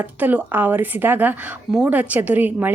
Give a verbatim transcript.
ಕತ್ತಲು ಆವರಿಸಿದಾಗ ಮೋಡ ಚದುರಿ ಮಳೆ